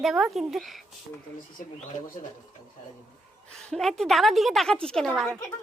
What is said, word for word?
দেবো কিন্তু তুই দাবার দিকে তাকাচ্ছিস কেন?